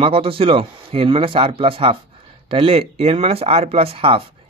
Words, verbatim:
কত ছিল N minus আর plus half, তাহলে এন মাইনাস আর প্লাস হাফ